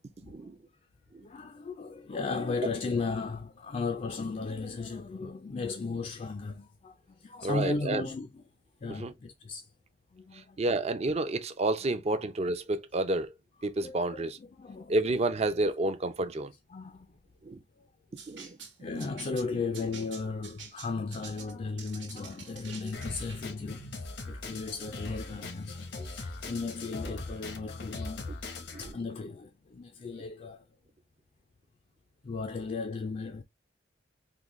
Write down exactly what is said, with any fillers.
Yeah, by trusting the other person, the relationship makes more stronger. Right. Sometimes And those, yeah, mhm. please, please. Yeah, and you know, it's also important to respect other people's boundaries. Everyone has their own comfort zone. Yeah, absolutely. When you're Hamata, your daily limits are they will make you safe with you. It creates a real happiness. When they feel like uh, you are feeling, and they feel, they feel like uh, you are healthier than me.